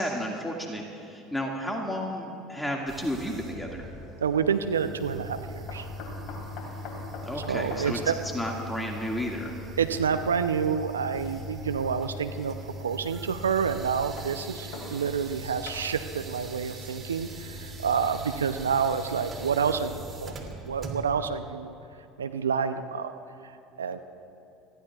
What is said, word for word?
and unfortunate. Now, how long have the two of you been together? Uh, we've been together two and a half years. Okay, so, so it's, it's, it's not brand new either. It's not brand new. I, you know, I was thinking of proposing to her, and now this is literally has shifted my way of thinking. Uh, because now it's like, what else are, what, what else are you maybe lying about? And